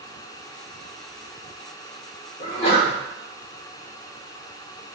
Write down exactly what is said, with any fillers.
(no speech)